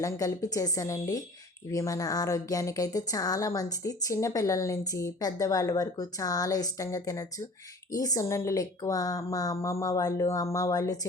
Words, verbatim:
బెల్లం కలిపి చేశానండి. ఇవి మన ఆరోగ్యానికైతే చాలా మంచిది. చిన్నపిల్లల నుంచి పెద్దవాళ్ళ వరకు చాలా ఇష్టంగా తినచ్చు. ఈ సున్నుండలు ఎక్కువ మా అమ్మమ్మ వాళ్ళు అమ్మ వాళ్ళు